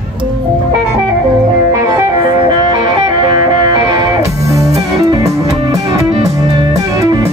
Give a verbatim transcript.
(no speech)